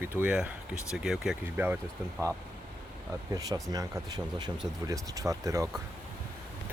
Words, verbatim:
Wituję, jakieś cegiełki, jakieś białe, to jest ten pub. Pierwsza wzmianka, tysiąc osiemset dwudziesty czwarty rok.